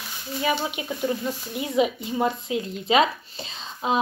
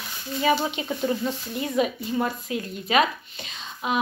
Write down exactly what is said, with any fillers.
яблоки, которые у нас Лиза и Марсель едят.